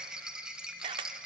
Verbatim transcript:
(no speech)